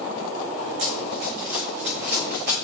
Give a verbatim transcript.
(no speech)